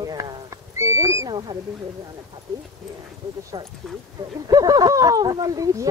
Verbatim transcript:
Yeah. So they didn't know how to behave around a puppy. Yeah. With a sharp teeth. But oh,